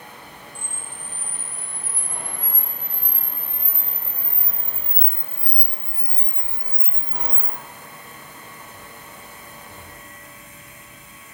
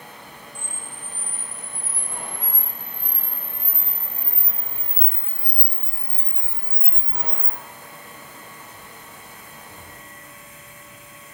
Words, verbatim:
(no speech)